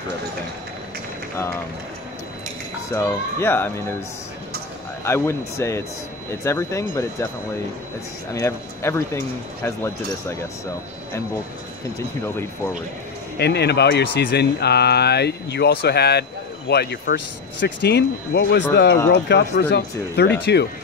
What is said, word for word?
for everything. Um, so yeah, I mean, it was, I wouldn't say it's it's everything, but it definitely, it's, I mean, ev everything has led to this, I guess, so, and will continue to lead forward. And, and about your season, uh, you also had, what, your first sixteen? What was For, the uh, World Cup result? thirty-two. thirty-two. Yeah.